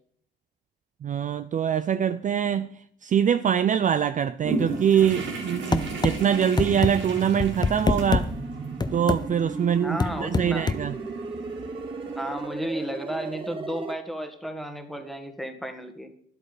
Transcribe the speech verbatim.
हाँ तो ऐसा करते हैं, सीधे फाइनल वाला करते हैं, क्योंकि जितना जल्दी ये वाला टूर्नामेंट खत्म होगा तो फिर उसमें हाँ ज़्यादा सही उतना। रहेगा। हाँ मुझे भी लग रहा है, नहीं तो दो मैच और एक्स्ट्रा कराने पड़ जाएंगे सेमीफाइनल के।